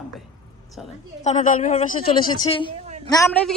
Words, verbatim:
চলেন, আমরা ডলবি হারবাসে চলে এসেছি। না আমরা